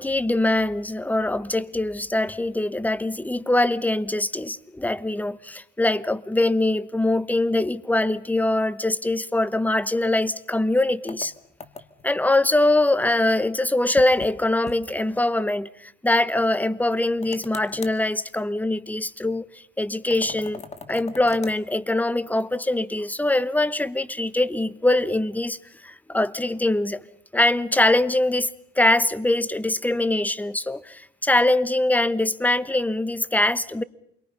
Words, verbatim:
key demands or objectives that he did, that is equality and justice, that we know, like uh, when he promoting the equality or justice for the marginalized communities. And also uh, it's a social and economic empowerment, that uh, empowering these marginalized communities through education, employment, economic opportunities, so everyone should be treated equal in these uh, three things. And challenging this caste based discrimination, so challenging and dismantling these caste